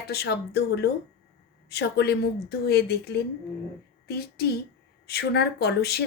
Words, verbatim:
একটা শব্দ হলো, সকলে মুগ্ধ হয়ে দেখলেন তীরটি সোনার কলসের